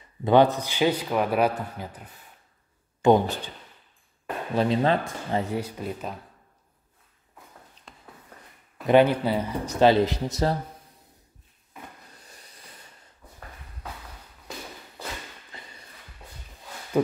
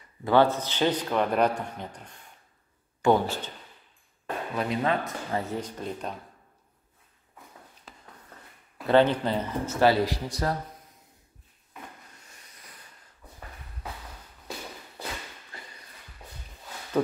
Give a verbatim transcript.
двадцать шесть квадратных метров полностью. Ламинат, а здесь плита. Гранитная столешница.